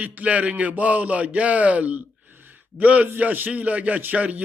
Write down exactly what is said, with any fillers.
İplerini bağla gel, gözyaşıyla geçer